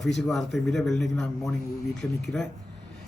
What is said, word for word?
ஆஃபீஸுக்கு வார்த்தை மீற வெள்ளனைக்கு நான் மார்னிங் வீட்டில் நிற்கிறேன்.